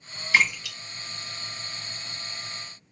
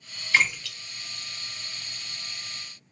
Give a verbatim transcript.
(no speech)